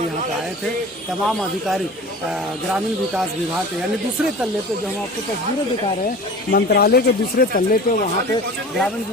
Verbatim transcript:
यहाँ पे आए थे तमाम अधिकारी ग्रामीण विकास विभाग के, यानी दूसरे तल्ले पे जो हम आपको तस्वीरें दिखा रहे हैं मंत्रालय के दूसरे तल्ले पे, वहाँ पे ग्रामीण